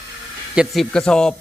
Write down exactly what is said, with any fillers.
เจ็ดสิบกระสอบ